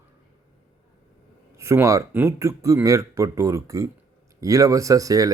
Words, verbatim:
சுமார் நூற்றுக்கு மேற்பட்டோருக்கு இலவச சேலை